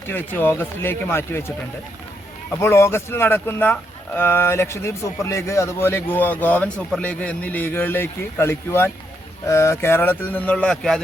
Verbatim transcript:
മാറ്റിവെച്ച് ഓഗസ്റ്റിലേക്ക് മാറ്റി വെച്ചിട്ടുണ്ട്. അപ്പോൾ ഓഗസ്റ്റിൽ നടക്കുന്ന ലക്ഷദ്വീപ് സൂപ്പർ ലീഗ് അതുപോലെ ഗോവൻ സൂപ്പർ ലീഗ് എന്നീ ലീഗുകളിലേക്ക് കളിക്കുവാൻ കേരളത്തിൽ നിന്നുള്ള അക്കാദമി